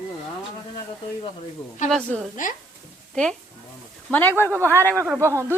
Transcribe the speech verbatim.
কি বাসুর তে মানে একবার করবো, আর একবার করবো।